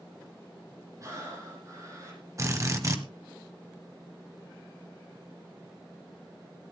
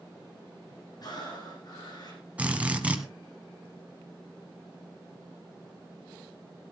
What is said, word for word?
(no speech)